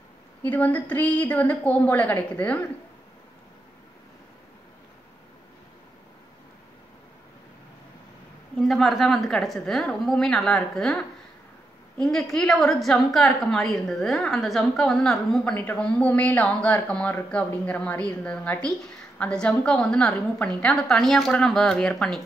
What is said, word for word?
இது வந்து த்ரீ இது வந்து கோம்போல கிடைக்குது. இந்த மாதிரி தான் வந்து கிடச்சிது. ரொம்பவுமே நல்லா இருக்குது. இங்கே கீழே ஒரு ஜம்கா இருக்க மாதிரி இருந்தது. அந்த ஜம்கா வந்து நான் ரிமூவ் பண்ணிட்டேன். ரொம்பவுமே லாங்காக இருக்க மாதிரி இருக்குது அப்படிங்கிற மாதிரி இருந்ததுங்காட்டி அந்த ஜம்கா வந்து நான் ரிமூவ் பண்ணிட்டேன். அதை தனியாக கூட நம்ம வியர் பண்ணிக்கலாம்.